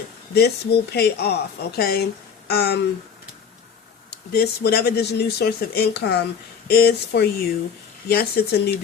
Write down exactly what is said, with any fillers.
this will pay off, okay? Um, this, whatever this new source of income is for you, yes, it's a new